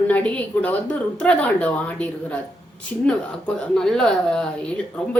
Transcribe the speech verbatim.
நடிகை கூட வந்து ருத்ரதாண்டவம் ஆடி இருக்கிறார். சின்ன நல்ல ரொம்ப